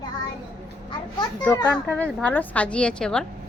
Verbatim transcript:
দোকানটা বেশ ভালো সাজিয়েছে বল।